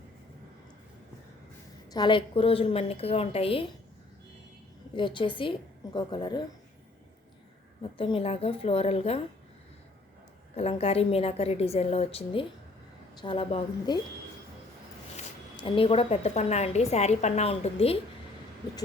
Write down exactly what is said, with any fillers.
చాలా ఎక్కువ రోజులు మన్నికగా ఉంటాయి. ఇది వచ్చేసి ఇంకో కలరు. మొత్తం ఇలాగా ఫ్లోరల్గా కలంకారీ మీనాకరీ డిజైన్లో వచ్చింది. చాలా బాగుంది. అన్నీ కూడా పెద్ద పన్నా అండి, శారీ పన్నా ఉంటుంది.